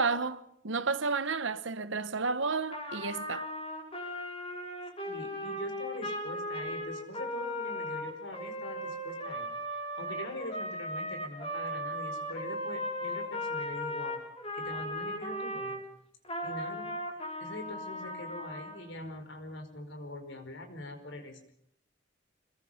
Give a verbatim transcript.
trabajo, no pasaba nada, se retrasó la boda y ya está. Sí, y yo estaba dispuesta a ir. Después de todo lo que ella me dio, yo todavía estaba dispuesta a ir. Aunque yo le había dicho anteriormente que no me pagara nada y eso, pero yo después, yo reflexioné y le dije, wow, que te abandonen el día de tu boda. Y nada, esa situación se quedó ahí y ya ma- a mí más nunca me volvió a hablar, nada por el estilo.